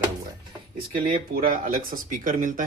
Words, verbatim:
हुआ है। इसके लिए पूरा अलग सा स्पीकर मिलता है।